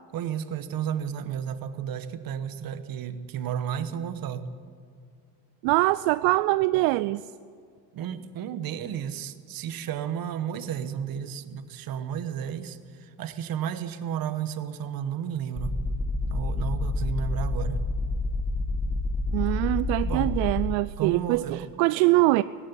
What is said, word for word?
Conheço, conheço. Tem uns amigos na- meus na faculdade que pegam, estra- que, que moram lá em São Gonçalo. Nossa, qual o nome deles? Um, um deles se chama Moisés, um deles se chama Moisés. Acho que tinha mais gente que morava em São Gonçalo, mas não me lembro. Não, vou- não vou conseguir me lembrar agora. Hum, tô Bom, entendendo, meu filho. como Pois eu, continue.